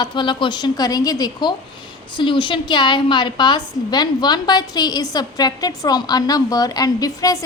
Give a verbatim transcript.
सात वाला क्वेश्चन करेंगे। देखो सोल्यूशन क्या है हमारे पास। When one by three is subtracted from a number and difference